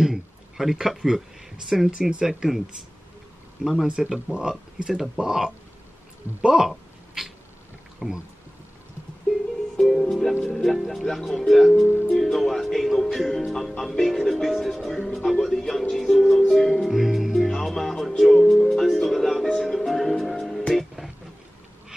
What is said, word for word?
How they cut through seventeen seconds. My man said the bar. He said the bar. Bar. Come on. Black, black, black on black. You know I ain't no coon. I'm, I'm making a business boom. I got the young G's all on Zoom. Mm. How am I on job? I'm still allowed this in the room.